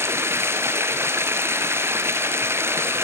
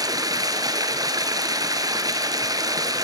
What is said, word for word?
(no speech)